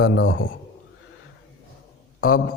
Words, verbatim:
न हो। अब